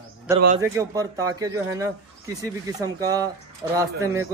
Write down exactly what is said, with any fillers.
दरवाजे के ऊपर ताकि जो है ना किसी भी किस्म का रास्ते में